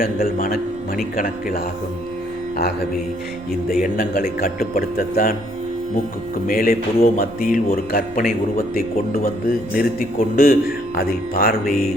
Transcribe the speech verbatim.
எண்ணங்கள் மன மணிக்கணக்கில் ஆகும். ஆகவே இந்த எண்ணங்களை கட்டுப்படுத்தத்தான் மூக்குக்கு மேலே புருவ மத்தியில் ஒரு கற்பனை உருவத்தை கொண்டு வந்து நிறுத்தி கொண்டு அதில் பார்வையை